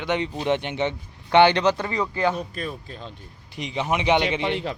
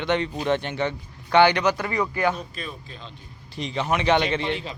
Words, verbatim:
ਦਾ ਵੀ ਪੂਰਾ ਚੰਗਾ, ਕਾਗਜ਼ ਪੱਤਰ ਵੀ ਓਕੇ ਆ? ਓਕੇ ਓਕੇ ਹਾਂਜੀ ਠੀਕ ਆ। ਹੁਣ ਗੱਲ ਕਰੀਏ